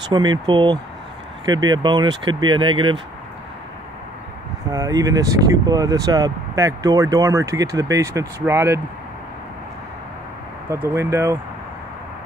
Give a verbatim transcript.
swimming pool. Could be a bonus, could be a negative. Uh, even this cupola, this uh, back door dormer to get to the basement's rotted above the window.